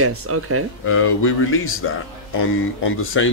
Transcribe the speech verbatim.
Yes, okay. Uh, we released that on, on the same